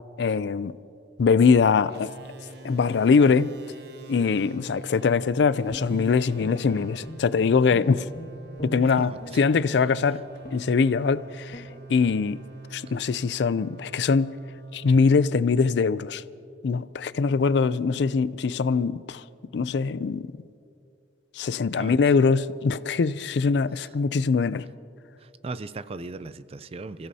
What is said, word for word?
eh, bebida en barra libre, y, o sea, etcétera, etcétera. Al final son miles y miles y miles. O sea, te digo que yo tengo una estudiante que se va a casar en Sevilla, ¿vale? Y no sé si son, es que son miles de miles de euros. No, es que no recuerdo, no sé si, si son, no sé, sesenta mil euros. Es que es, una, es muchísimo dinero. No, sí está jodida la situación.